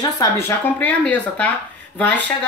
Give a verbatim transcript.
Já sabe, já comprei a mesa, tá? Vai chegar